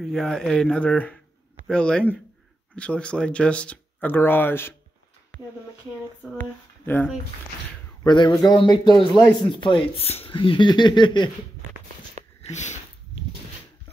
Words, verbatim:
We got another building, which looks like just a garage. Yeah, the mechanics of the yeah. place. Where they would go and make those license plates.